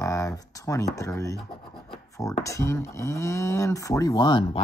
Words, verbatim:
five, twenty-three, fourteen, and forty-one. Wow.